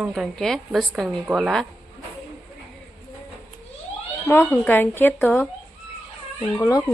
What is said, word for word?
Hungkangke beskangni gola. Mo hungkangke to unggulok